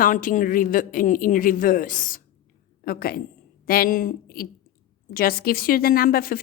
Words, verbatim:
counting rever in, in reverse. Okay, then it just gives you the number fifty.